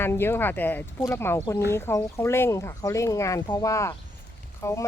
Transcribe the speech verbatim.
งานเยอะค่ะแต่ผู้รับเหมาคนนี้เขาเขาเร่งค่ะเขาเร่งงานเพราะว่าเขา